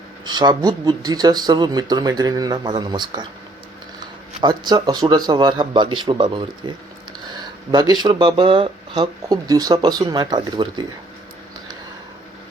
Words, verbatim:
शाबूत बुद्धीच्या सर्व मित्रमैत्रिणींना माझा नमस्कार. आजचा असुराचा वार हा बागेश्वर बाबावरती आहे. बागेश्वर बाबा हा खूप दिवसापासून माझ्या टार्गेटवरती आहे.